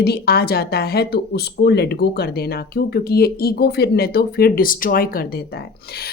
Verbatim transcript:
यदि आ जाता है तो उसको लेट गो कर देना। क्यों? क्योंकि ये ईगो फिर नहीं तो फिर डिस्ट्रॉय कर देता है।